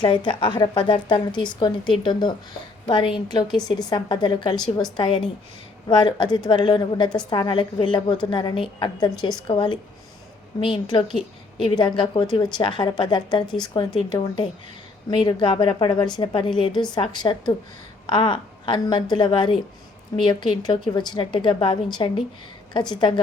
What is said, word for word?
ఎట్లయితే ఆహార పదార్థాలను తీసుకొని తింటుందో వారి ఇంట్లోకి సిరి సంపదలు కలిసి వస్తాయని, వారు అతి త్వరలోని ఉన్నత స్థానాలకు వెళ్ళబోతున్నారని అర్థం చేసుకోవాలి. మీ ఇంట్లోకి ఈ విధంగా కోతి వచ్చే ఆహార పదార్థాలు తీసుకొని తింటూ ఉంటే మీరు గాబరా పడవలసిన పని లేదు. సాక్షాత్తు ఆ హనుమంతుల వారి మీ యొక్క ఇంట్లోకి వచ్చినట్టుగా భావించండి. ఖచ్చితంగా